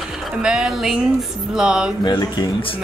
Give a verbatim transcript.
Merlin's vlog. Merly Kings.